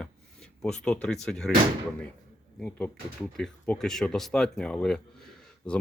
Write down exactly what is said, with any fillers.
по сто тридцять гривень вони. Ну, тобто тут їх поки що достатньо, але